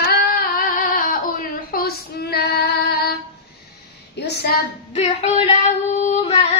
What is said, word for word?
الحسنى يسبح له ما